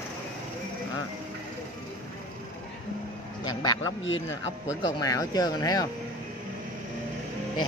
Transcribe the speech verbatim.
Đó. Vàng bạc lóc zin, ốc vẫn còn màu hết trơn, anh thấy không?